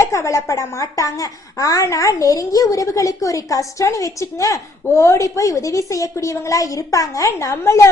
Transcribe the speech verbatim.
கவலைப்பட மாட்டாங்க. ஆனா நெருங்கிய உறவுகளுக்கு ஒரு கஷ்டம்னு வச்சுக்கோங்க, ஓடி போய் உதவி செய்யக்கூடியவங்களா இருப்பாங்க. நம்மளோட